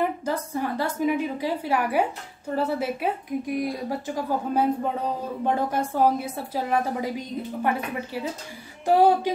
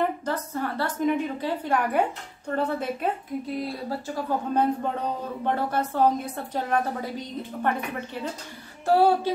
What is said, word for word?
दस हाँ दस मिनट ही रुके, फिर आ गए थोड़ा सा देख के, क्योंकि बच्चों का परफॉर्मेंस, बड़ों बड़ों का सॉन्ग ये सब चल रहा था, बड़े भी पार्टिसिपेट किए थे। तो